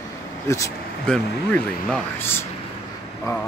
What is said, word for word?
It's been really nice. Uh,